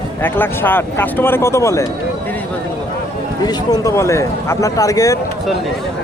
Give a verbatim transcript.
এক লাখ ষাট। কাস্টমারে কত বলে? তিরিশ পর্যন্ত বলে। আপনার টার্গেট চল্লিশ।